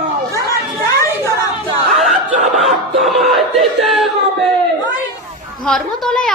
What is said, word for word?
ধর্মতলায়